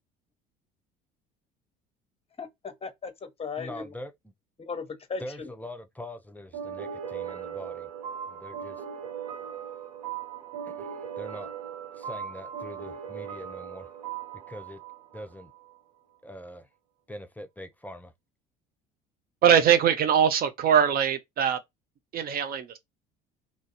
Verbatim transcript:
That's a behavior no, there, modification. There's a lot of positives to nicotine in the body. They're just, they're not saying that through the media no more because it doesn't uh, benefit Big Pharma. But I think we can also correlate that inhaling the